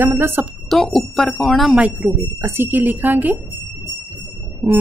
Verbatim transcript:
मतलब सब तो उपर कौन आ माइक्रोवेव, असी की लिखांगे